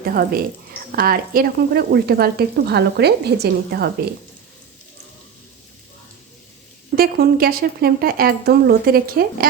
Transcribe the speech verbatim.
দিতে হবে আর এরকম করে উল্টে পাল্টে একটু ভালো করে ভেজে নিতে হবে। দেখুন গ্যাসের ফ্লেমটা একদম লোতে রেখে